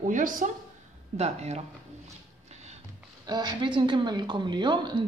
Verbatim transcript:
ويرسم دائرة. حبيت نكمل لكم اليوم